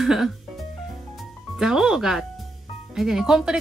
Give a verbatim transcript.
蔵王があれだよね、コンプレ